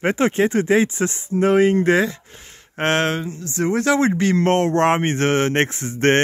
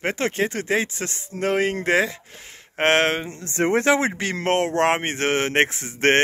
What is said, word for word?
But okay, today it's a snowing day. Um, the weather will be more warm in the next day.